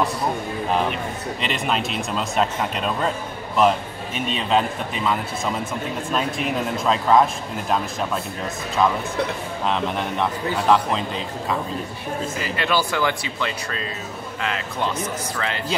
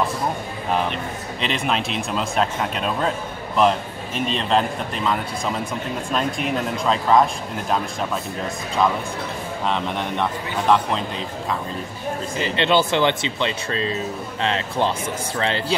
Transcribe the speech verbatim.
possible. Um, it is nineteen, so most decks can't get over it, but in the event that they manage to summon something that's nineteen and then try Crash, in the damage step I can just Chalice, um, and then in that, at that point they can't really proceed. It also lets you play true uh, Colossus, right? Yeah.